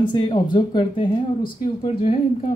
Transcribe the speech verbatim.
से ऑब्जर्व करते हैं और उसके ऊपर जो है इनका